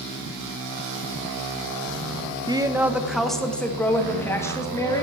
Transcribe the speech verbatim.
Do you know the cowslips that grow in the pastures, Mary?